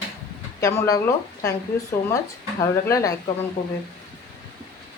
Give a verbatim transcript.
কেমন লাগলো? Thank you so much. ভালো লাগলে লাইক কমেন্ট করবে।